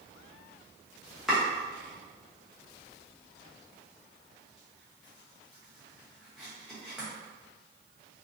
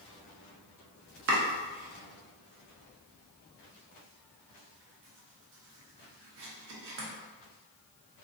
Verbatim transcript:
(no speech)